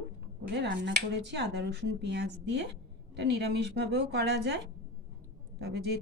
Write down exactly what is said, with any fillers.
করে রান্না করেছি আদা রসুন পেঁয়াজ দিয়ে। এটা নিরামিষভাবেও করা যায়, তবে যে